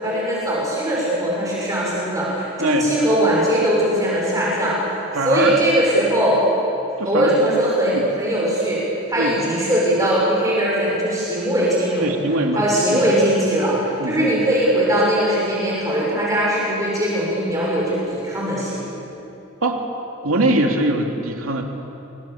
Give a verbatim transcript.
在这个早期的时候它是上升的，中哎。期和晚期都出现了下降。所以这个时候，我为什么说很很有趣，它已对。经涉及到 behavior fin 就行为金对，融，行为嘛。还有行为经济了。就是嗯。你可以回到那个时间点考虑，大家是不是对这种疫苗有着抵抗的心。哦，国内也是有抵抗的。